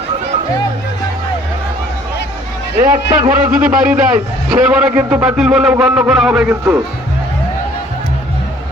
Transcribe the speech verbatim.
একটা ঘরে যদি বাড়ি দেয় সে ঘরে কিন্তু বাতিল বলে গণ্য করা হবে। কিন্তু